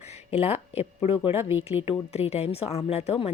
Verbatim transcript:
ఇలా ఎప్పుడు కూడా వీక్లీ టూ త్రీ టైమ్స్ ఆమ్లాతో